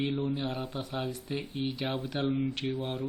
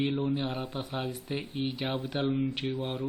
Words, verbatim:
లోని అర్హత సాధిస్తే ఈ జాబితాల నుంచి వారు